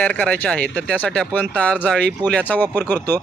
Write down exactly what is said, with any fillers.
तयार करायचे आहे तर त्यासाठी आपण तार जाळी पोल याचा वापर करतो.